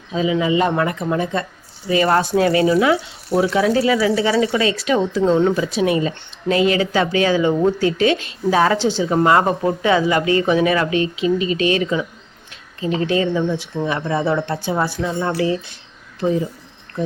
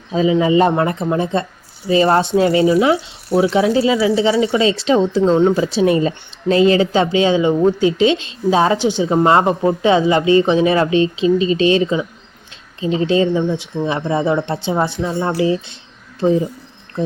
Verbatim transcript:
அதில் நல்லா மணக்க மணக்க வே வாசனையாக வேணும்னா ஒரு கரண்டி இல்லை ரெண்டு கரண்டி கூட எக்ஸ்ட்ரா ஊற்றுங்க, ஒன்றும் பிரச்சனை இல்லை. நெய் எடுத்து அப்படியே அதில் ஊற்றிட்டு இந்த அரைச்சி வச்சுருக்க மாவை போட்டு அதில் அப்படியே கொஞ்சம் நேரம் அப்படியே கிண்டிக்கிட்டே இருக்கணும். கிண்டிக்கிட்டே இருந்தோம்னு வச்சுக்கோங்க, அப்புறம் அதோட பச்சை வாசனைலாம் அப்படியே போயிடும்.